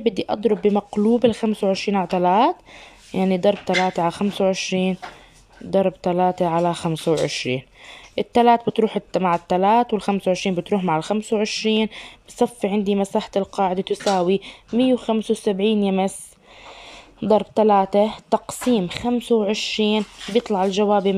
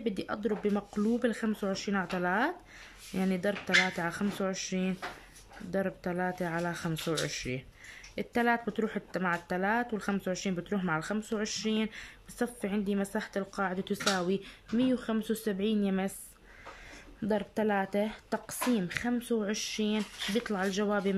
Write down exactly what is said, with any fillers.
بدي اضرب بمقلوب الخمسة وعشرين على ثلاث، يعني ضرب ثلاثة على خمسة وعشرين ضرب ثلاثة على خمسة وعشرين. الثلاث بتروح مع الثلاث والخمسة وعشرين بتروح مع الخمسة وعشرين، بصفي عندي مساحة القاعدة تساوي مية وخمسة وسبعين يمس ضرب ثلاثة تقسيم خمسة وعشرين، بيطلع الجواب